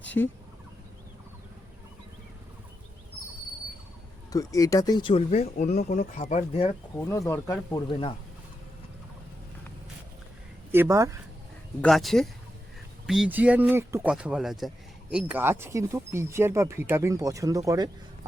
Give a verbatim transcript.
তো এটাতেই চলবে, অন্য কোনো খাবার দেওয়ার কোনো দরকার পড়বে না। এবার গাছে পিজিআর নিয়ে একটু কথা বলা যায়। এই গাছ কিন্তু পিজিআর বা ভিটামিন পছন্দ করে।